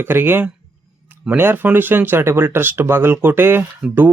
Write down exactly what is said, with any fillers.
ವೀಕ್ಷಕರಿಗೆ ಮಣಿಯಾರ್ foundation charitable trust Bagalkot do